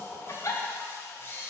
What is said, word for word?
(no speech)